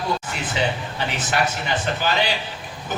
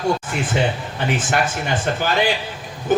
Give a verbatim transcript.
છે અને સાક્ષીના સથવારે